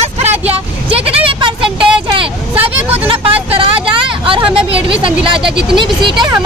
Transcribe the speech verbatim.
पास करा दिया। जितने भी परसेंटेज हैं सभी को उतना पास करा जाए और हमें भी एडमिशन दिला जाए। जितनी भी सीटें हम